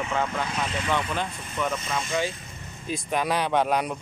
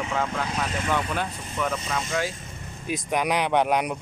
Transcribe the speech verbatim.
ปราปรามาเต็มรอบคนนะสุดเปิดปรามไกistana บาทลาน